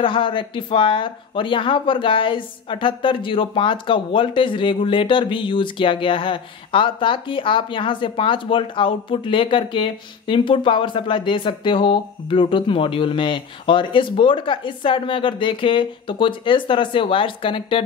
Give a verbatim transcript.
रहा रेक्टिफायर, और यहाँ पर गाइस अठहत्तर जीरो पाँच का वोल्टेज रेगुलेटर भी यूज किया गया है ताकि आप यहाँ से पाँच वोल्ट आउटपुट लेकर के इनपुट पावर सप्लाई दे सकते हो ब्लूटूथ मॉड्यूल में। और इस बोर्ड का इस साइड में अगर देखें तो कुछ इस तरह से वायर्स कनेक्टेड